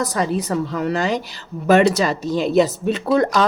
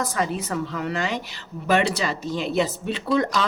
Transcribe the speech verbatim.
सारी संभावनाएं बढ़ जाती हैं। यस, बिल्कुल आप